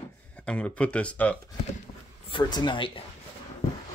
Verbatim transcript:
I'm going to put this up for tonight.